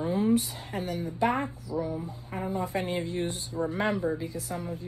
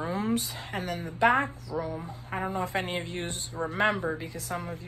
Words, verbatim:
rooms. And then the back room, I don't know if any of you remember, because some of you